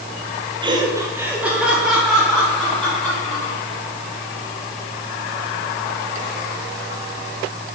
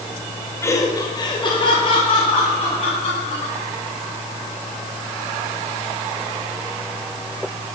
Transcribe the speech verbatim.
(no speech)